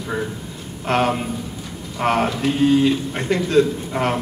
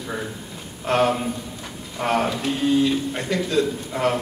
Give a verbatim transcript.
Um, uh, the I think that. Um,